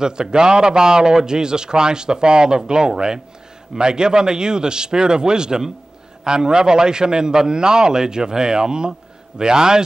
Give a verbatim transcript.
that the God of our Lord Jesus Christ, the Father of glory, may give unto you the spirit of wisdom and revelation in the knowledge of Him, the eyes